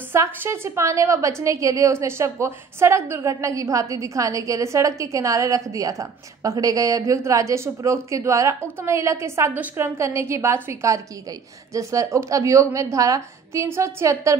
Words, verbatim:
साक्ष्य छिपाने व बचने के लिए उसने शव को सड़क दुर्घटना की भांति दिखाने के लिए सड़क के किनारे रख दिया था। पकड़े गए अभियुक्त राजेश उपरोक्त के द्वारा उक्त महिला के साथ दुष्कर्म करने की बात स्वीकार की गई, जिस पर उक्त अभियोग में धारा तीन सौ छिहत्तर